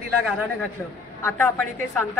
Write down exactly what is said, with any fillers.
तिला गाराने घातलं. आता आपण इथे सांगता